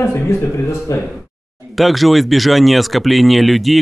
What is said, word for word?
Место предоставим. Также во избежание скопления людей